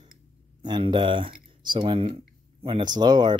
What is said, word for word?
And uh, so when when it's low, our